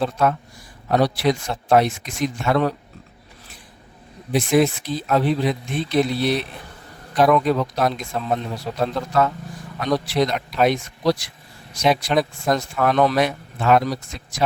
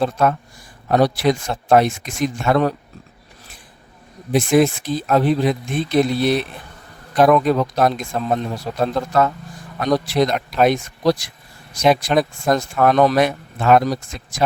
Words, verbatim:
था। अनुच्छेद सत्ताईस, किसी धर्म विशेष की अभिवृद्धि के लिए करों के भुगतान के संबंध में स्वतंत्रता। अनुच्छेद अट्ठाईस, कुछ शैक्षणिक संस्थानों में धार्मिक शिक्षा